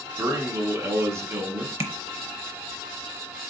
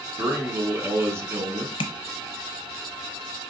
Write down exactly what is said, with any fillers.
during little Ella's illness.